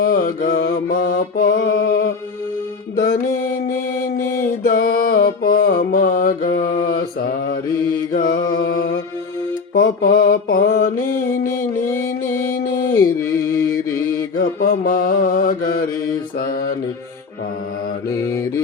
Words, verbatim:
ग म प द नि नि नि द प म ग सा रि ग प प प नि नि नि नि नि रि रि ग प म ग रि सा नि पा नि रि